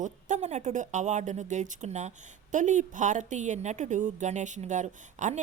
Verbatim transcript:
ఉత్తమ నటుడు అవార్డును గెలుచుకున్న తొలి భారతీయ నటుడు గణేశన్ గారు. అనే